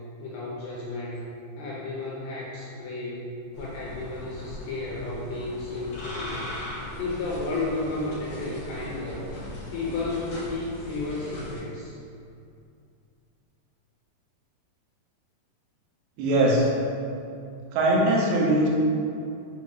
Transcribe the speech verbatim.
without judgment. Everyone acts brave, but everyone is scared of being seen weak. If the world become a little kinder, people would keep fewer secrets. Yes, kindness reduces